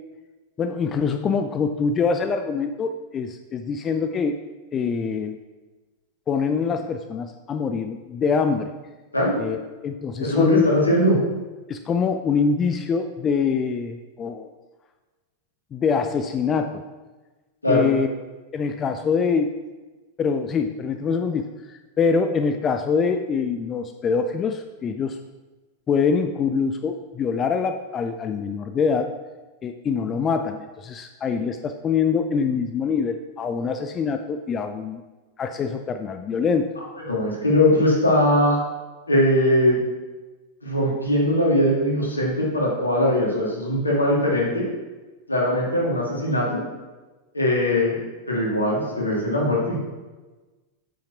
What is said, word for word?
bueno, incluso como, como tú llevas el argumento, es, es diciendo que eh, ponen a las personas a morir de hambre. Eh, entonces son, es como un indicio de, o, de asesinato. Claro. Eh, en el caso de, pero sí, permíteme un segundito, pero en el caso de eh, los pedófilos, ellos pueden incluso violar a la, al, al menor de edad eh, y no lo matan. Entonces ahí le estás poniendo en el mismo nivel a un asesinato y a un acceso carnal violento. Pero es que el otro está eh, rompiendo la vida de un inocente para toda la vida. O sea, eso es un tema diferente, claramente, a un asesinato, eh, pero igual se merece la muerte.